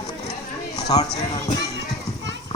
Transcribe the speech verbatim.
Start